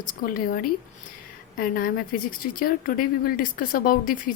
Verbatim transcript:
Kolrewadi, and I am a physics teacher. Today we will discuss about the physics